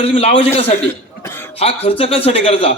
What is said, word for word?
तुम्ही लावायचे कशासाठी? हा खर्च कशासाठी करायचा?